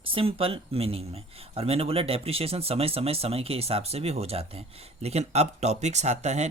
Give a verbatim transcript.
Simple meaning में। और मैंने बोला डेप्रिसिएशन समय समय समय के हिसाब से भी हो जाते हैं। लेकिन अब टॉपिक्स आता है